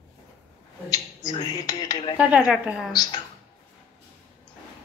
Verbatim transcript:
So he did. Tada, tada.